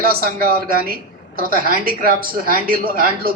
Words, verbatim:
మహిళా సంఘాలు కానీ, తర్వాత హ్యాండీక్రాఫ్ట్స్, హ్యాండీలో హ్యాండ్లూమ్